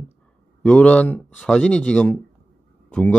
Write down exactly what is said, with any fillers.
요런 사진이 지금 중간